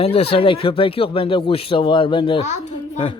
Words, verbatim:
Bende sadece köpek yok, bende kuş da var, bende...